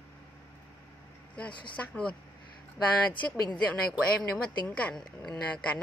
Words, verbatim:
Rất là xuất sắc luôn. Và chiếc bình rượu này của em nếu mà tính cả cả